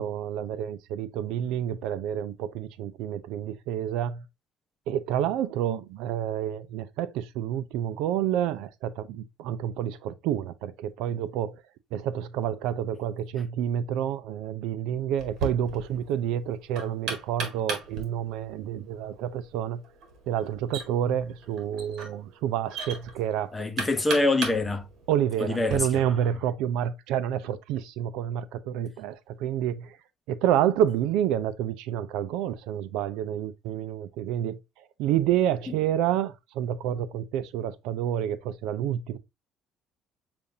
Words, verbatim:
fatto, l'aver inserito Billing per avere un po' più di centimetri in difesa. E tra l'altro, eh, in effetti sull'ultimo gol è stata anche un po' di sfortuna, perché poi dopo è stato scavalcato per qualche centimetro eh, Billing, e poi dopo subito dietro c'era, non mi ricordo il nome de- dell'altra persona, dell'altro giocatore su, su Vasquez, che era eh, il difensore Olivera. Olivera, Olivera che non è un vero e proprio mar- cioè non è fortissimo come marcatore di testa, quindi, e tra l'altro Billing è andato vicino anche al gol, se non sbaglio, negli ultimi minuti, quindi l'idea c'era. Sono d'accordo con te su Raspadori, che forse era l'ultimo